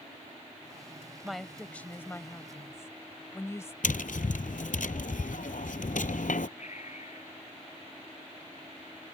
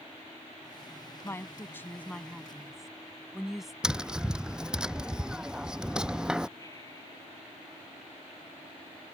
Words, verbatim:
My affliction is my happiness. When you speak